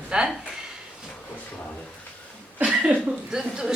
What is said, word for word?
Так?